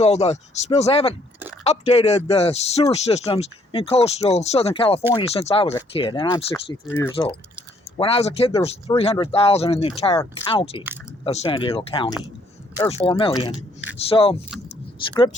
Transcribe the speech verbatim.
So the spills, they haven't updated the sewer systems in coastal Southern California since I was a kid, and I'm sixty-three years old. When I was a kid, there was three hundred thousand in the entire county of San Diego County. There's four million. So, script